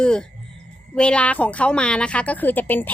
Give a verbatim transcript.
คือเวลาของเขามานะคะก็คือจะเป็น